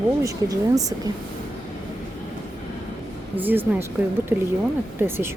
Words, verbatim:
Булочки, джинсики. Зі знижкою ботильйони тисячу